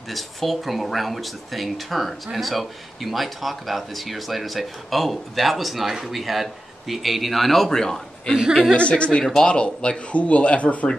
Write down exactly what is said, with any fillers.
this fulcrum around which the thing turns. Mm-hmm. And so you might talk about this years later and say, oh, that was the night that we had the eighty-nine Obrion in, in the six liter bottle. Like, who will ever forget?